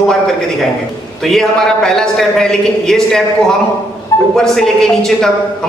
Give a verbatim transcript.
Wipe करके दिखाएंगे। तो ये हमारा पहला स्टेप है, लेकिन ये स्टेप को हम ऊपर से लेके नीचे तक